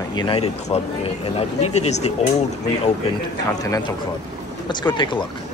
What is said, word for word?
United Club, and I believe it is the old reopened Continental Club. Let's go take a look.